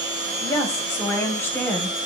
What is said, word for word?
Yes, so I understand.